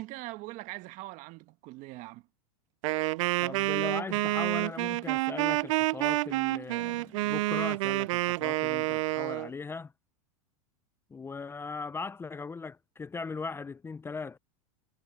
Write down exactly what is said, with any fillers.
كده انا بقول لك عايز احول عندكم الكليه يا عم. طب لو عايز تحول انا ممكن اسالك الخطوات اللي بكره اسالك الخطوات اللي انت هتحول عليها، وابعت لك اقول لك تعمل واحد اتنين تلاته.